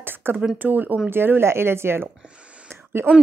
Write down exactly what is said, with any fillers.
تفكر بنتو والام ديالو والعائله ديالو. الام